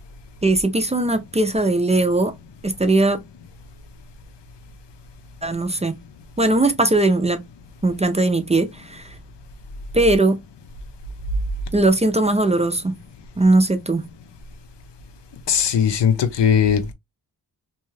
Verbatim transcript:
Eh, si piso una pieza de Lego, estaría, ah, no sé, bueno, un espacio de la planta de mi pie, pero lo siento más doloroso. No sé tú. Sí, siento que